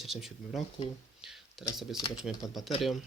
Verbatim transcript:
dwa tysiące siódmym roku. Teraz sobie zobaczymy pod baterią.